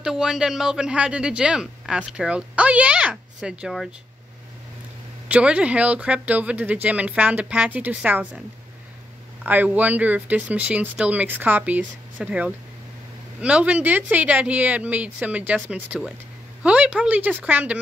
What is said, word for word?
The one that Melvin had in the gym? Asked Harold. Oh yeah, said George. George and Harold crept over to the gym and found the Patty two thousand. I wonder if this machine still makes copies, said Harold. Melvin did say that he had made some adjustments to it. Oh, he probably just crammed them